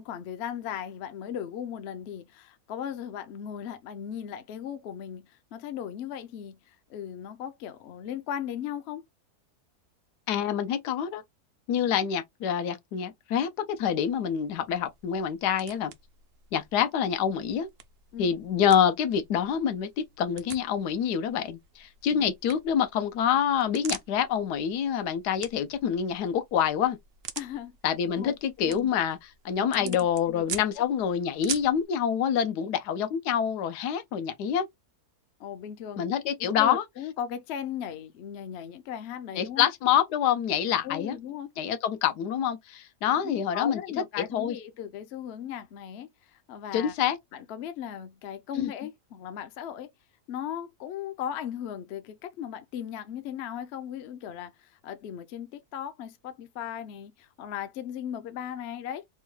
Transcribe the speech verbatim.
Khoảng thời gian dài thì bạn mới đổi gu một lần thì có bao giờ bạn ngồi lại bạn nhìn lại cái gu của mình nó thay đổi như vậy thì, ừ, nó có, kiểu, liên quan đến nhau không? À, mình thấy có đó, như là nhạc, ờ, nhạc nhạc Rap á, cái thời điểm mà mình học đại học mình quen bạn trai á là nhạc Rap á là nhạc Âu Mỹ á, thì Ừm. nhờ cái việc đó mình mới tiếp cận được cái nhạc Âu Mỹ nhiều đó bạn. Chứ ngày trước nếu mà không có biết nhạc Rap Âu Mỹ mà bạn trai giới thiệu chắc mình nghe nhạc Hàn Quốc hoài quá. Tại vì mình thích cái kiểu OK. mà, à, nhóm idol rồi năm sáu người nhảy giống nhau á, lên vũ đạo giống nhau rồi hát rồi nhảy á. Ồ, bình thường. Mình thích cái Ngày kiểu xưa đó. cũng có cái trend nhảy nhảy nhảy những cái bài hát đấy, Nhảy đúng không? Flash Mob, đúng hông? Nhảy Ừ, lại á, đúng rồi. nhảy ở công cộng, đúng hông? Đó, Ừm, thì hồi đó có mình rất là chỉ nhiều thích vậy cái thú thôi. vị từ cái xu hướng nhạc này ấy. Ờ, Chính và xác. bạn có biết là cái công nghệ ấy, hoặc là mạng xã hội ấy, nó cũng có ảnh hưởng tới cái cách mà bạn tìm nhạc như thế nào hay không? Ví dụ như, kiểu là, ờ, tìm ở trên TikTok này, Spotify này, hoặc là trên Zing MP3 này, đấy.